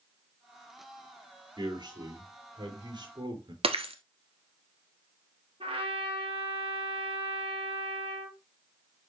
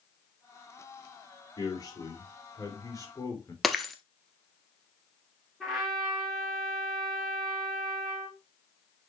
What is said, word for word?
Scarcely had he spoken